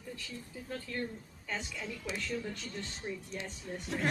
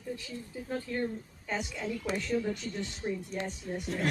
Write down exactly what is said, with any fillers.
She did not hear him ask any question, but she just screamed, yes, yes, yes.